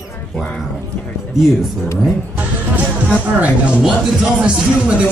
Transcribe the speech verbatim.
Wow. Beautiful, right? All right, now what the dolphins do when they